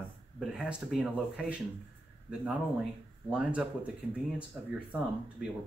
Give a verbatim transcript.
but it has to be in a location that not only lines up with the convenience of your thumb to be able to